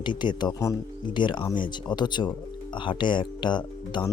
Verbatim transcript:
হাটিতে তখন ঈদের আমেজ, অথচ হাটে একটা দানব